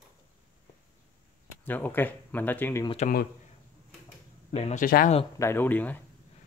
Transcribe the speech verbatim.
Rồi ok, mình đã chuyển điện một trăm mười. Đèn nó sẽ sáng hơn, đầy đủ điện ấy.